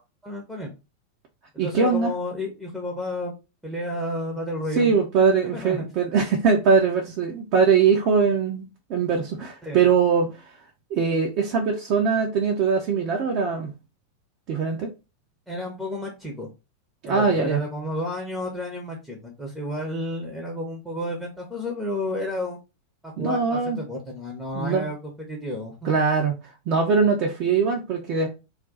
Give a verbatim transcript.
con, con él. ¿Y Entonces, qué onda? Como hijo de papá, pelea Battle Sí, Royale. pues padre, fe- pe- padre, versus, padre e hijo en, en verso. Sí. Pero, eh, ¿esa persona tenía tu edad similar o era diferente? Era un poco más chico. Era, Ah, ya, él era ya. como dos años o tres años más chico. Entonces igual era como un poco desventajoso, pero era a jugar, para hacer No, deporte, no, no era no, competitivo. claro. No, pero no te fui igual porque